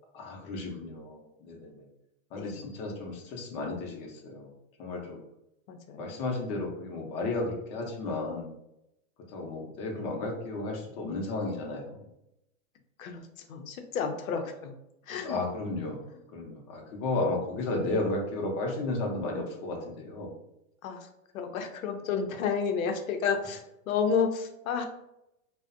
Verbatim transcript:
아 그러시군요. 네네네. 아 근데 네. 진짜 좀 스트레스 많이 되시겠어요. 정말 좀 맞아요. 말씀하신 대로 그게 뭐 말이야 그렇게 하지만 그렇다고 뭐 "네 그럼 안 갈게요." 할 수도 없는 상황이잖아요. 그렇죠. 쉽지 않더라고요. 아 그럼요. 그럼요. 아 그거 아마 거기서 "네 안 갈게요."라고 할 수 있는 사람도 많이 없을 것 같은데요. 아 그런가요? 그럼 좀 다행이네요. 제가 너무 아